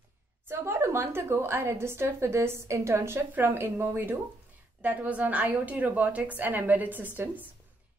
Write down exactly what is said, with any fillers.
So about a month ago, I registered for this internship from InmoWeDo that was on I O T robotics and embedded systems.